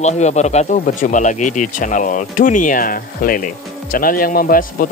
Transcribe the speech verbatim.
Warahmatullahi wabarakatuh. Berjumpa lagi di channel Dunia Lele, channel yang membahas seputar